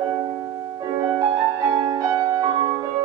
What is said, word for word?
(no speech)